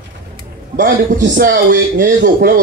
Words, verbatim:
bandi ku kisaawe nyezo okulaba